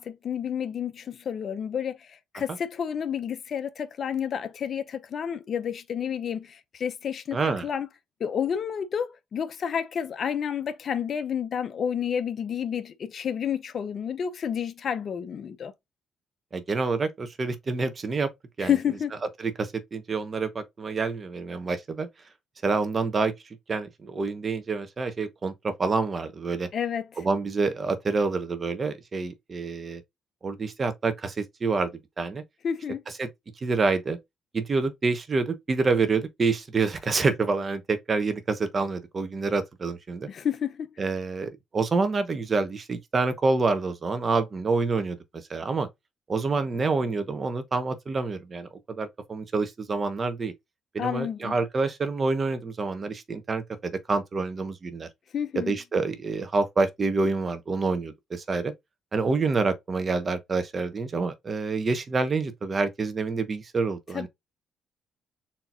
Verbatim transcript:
Bahsettiğini bilmediğim için soruyorum. Böyle Hı hı. kaset oyunu bilgisayara takılan ya da Atari'ye takılan ya da, işte, ne bileyim, PlayStation'a He. takılan bir oyun muydu? Yoksa herkes aynı anda kendi evinden oynayabildiği bir, eee, çevrim içi oyun muydu yoksa dijital bir oyun muydu? Ya, genel olarak o söylediklerinin hepsini yaptık, yani. Şimdi sen Atari kaset deyince onlar hep aklıma gelmiyor benim en başta da. Mesela ondan daha küçükken şimdi oyun deyince mesela şey Contra falan vardı. Böyle Evet. babam bize Atari alırdı böyle şey, eee, orada, işte, hatta kasetçi vardı bir tane. Hı İşte, hı. kaset iki liraydı. Gidiyorduk, değiştiriyorduk, bir lira veriyorduk, değiştiriyordu kaseti falan. Hani, tekrar yeni kaset almıyorduk. O günleri hatırladım şimdi. Eee, o zamanlar da güzeldi. İşte, iki tane kol vardı o zaman. Abimle oyun oynuyorduk mesela ama o zaman ne oynuyordum onu tam hatırlamıyorum, yani. O kadar kafamın çalıştığı zamanlar değil. Benim ö ya, Anladım. arkadaşlarımla oyun oynadığım zamanlar, işte, internet kafede Counter oynadığımız günler Hı ya da, hı. işte, eee, Half-Life diye bir oyun vardı, onu oynuyorduk vs. Hani, o günler aklıma geldi arkadaşlar deyince ama, eee, yaş ilerleyince tabii herkesin evinde bilgisayar oldu. Tab Hani